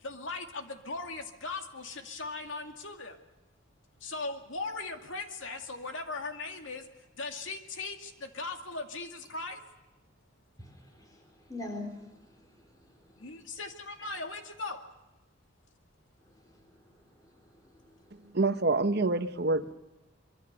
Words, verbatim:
the light of the glorious gospel should shine unto them. So Warrior Princess, or whatever her name is, does she teach the gospel of Jesus Christ? No. Sister Amaya, where'd you go? My fault. I'm getting ready for work.